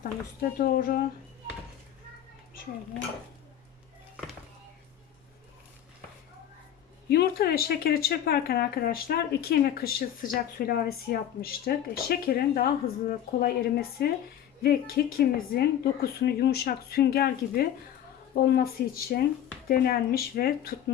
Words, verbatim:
Üste doğru şöyle yumurta ve şekeri çırparken arkadaşlar iki yemek kaşığı sıcak su ilavesi yapmıştık. Şekerin daha hızlı kolay erimesi ve kekimizin dokusunu yumuşak sünger gibi olması için denenmiş ve tutmuş.